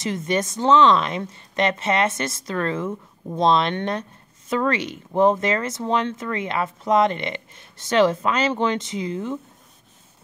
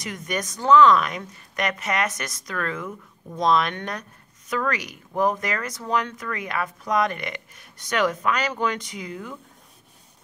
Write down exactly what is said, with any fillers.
to this line that passes through one, three. Well, there is one, three. I've plotted it. So if I am going to